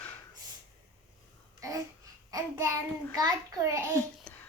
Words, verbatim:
And then God created